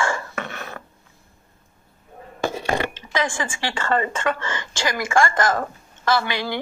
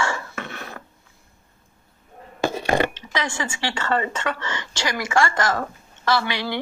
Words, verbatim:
და ესეც გითხარით, რომ ჩემი კატა ამენი